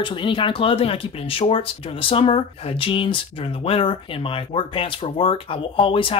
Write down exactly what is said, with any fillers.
with any kind of clothing. I keep it in shorts during the summer, uh, jeans during the winter, and my work pants for work. I will always have